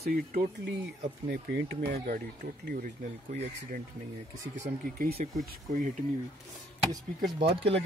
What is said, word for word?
तो ये टोटली अपने पेंट में है गाड़ी, टोटली ओरिजिनल, कोई एक्सीडेंट नहीं है किसी किस्म की, कहीं से कुछ कोई हिट नहीं हुई। ये स्पीकर्स बाद के लगे